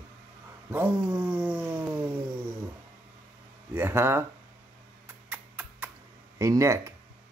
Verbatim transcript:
Yeah. Hey, Nick.